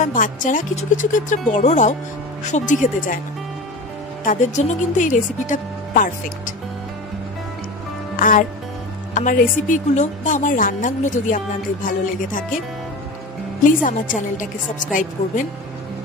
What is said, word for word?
বাচ্চারা কিছু কিছু ক্ষেত্রে বড়রাও সবজি খেতে চায় না, তাদের জন্য কিন্তু এই রেসিপিটা পারফেক্ট। আর আমার রেসিপিগুলো বা আমার রান্নাগুলো যদি আপনাদের ভালো লেগে থাকে, প্লিজ আমার চ্যানেলটাকে সাবস্ক্রাইব করবেন।